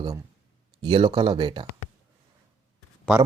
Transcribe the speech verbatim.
ఎలుకల వేట.